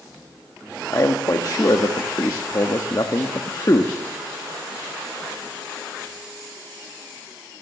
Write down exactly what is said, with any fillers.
I am quite sure that the priest told us nothing but the truth.